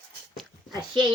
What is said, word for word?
А ще